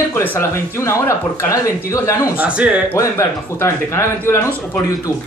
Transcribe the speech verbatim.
Miércoles a las veintiuna horas por Canal veintidós Lanús. Así es. Pueden vernos justamente Canal veintidós Lanús o por YouTube.